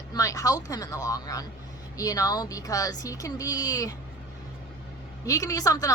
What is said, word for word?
might help him in the long run, you know, because he can be, he can be something